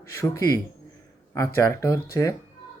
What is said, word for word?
সুখী। আচ্ছা, আরেকটা হচ্ছে